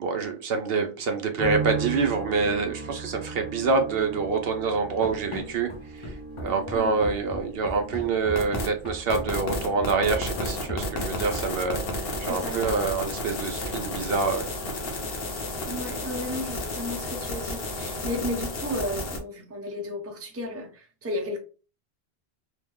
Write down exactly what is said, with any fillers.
Bon, je, ça me dé- ça me déplairait pas d'y vivre, mais je pense que ça me ferait bizarre de, de retourner dans un endroit où j'ai vécu. Un peu, un- il y aurait un peu une, une atmosphère de retour en arrière, je sais pas si tu vois ce que je veux dire, ça me, j'ai un peu un, un espèce de spin bizarre. Ouais, non, mais non, je vois totalement ce que tu veux dire. Mais, mais du coup, euh, bon, vu qu'on est les deux au Portugal, euh, toi, il y a quelque